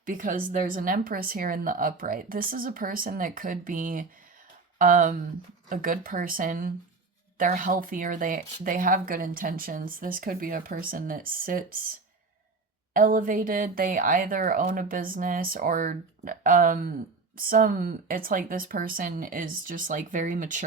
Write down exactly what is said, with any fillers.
because there's an Empress here in the upright. This is a person that could be um, a good person. They're healthy, or they, they have good intentions. This could be a person that sits elevated. They either own a business or um, some, it's like this person is just like very mature.